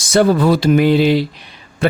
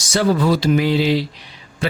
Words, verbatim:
सब भूत मेरे